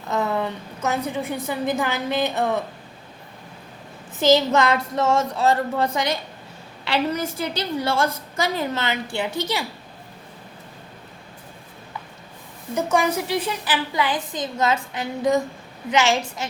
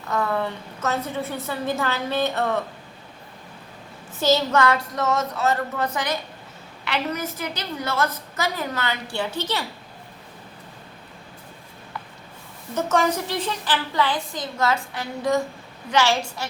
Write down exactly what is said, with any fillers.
Constitution संविधान में safe guards laws और बहुत सारे एडमिनिस्ट्रेटिव लॉज का निर्माण किया। ठीक है, the constitution employees safe guards and rights and